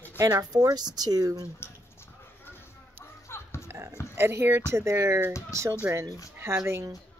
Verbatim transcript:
and are forced to uh, adhere to their children having